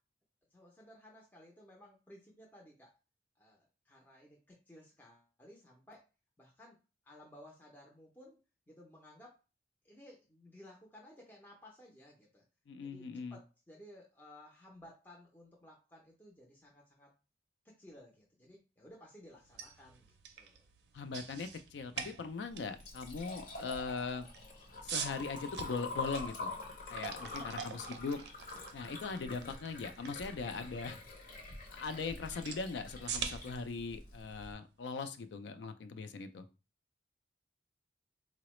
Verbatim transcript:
Se sederhana sekali, itu memang prinsipnya tadi, Kak, eee, karena ini kecil sekali sampai bahkan alam bawah sadarmu pun gitu menganggap ini dilakukan aja kayak napas saja gitu. Jadi Mhm cepet, mhm. jadi, eee, hambatan untuk melakukan itu jadi sangat-sangat kecil gitu. Jadi ya udah pasti dilaksanakan gitu. Hambatannya kecil, tapi pernah nggak kamu, eee, sehari aja tuh kebol bolong gitu? Kayak mungkin karena kamu sibuk, nah itu ada dampaknya nggak? Eee, maksudnya ada ada ada yang kerasa beda nggak setelah kamu satu hari, eee, lolos gitu nggak ngelakuin kebiasaan itu?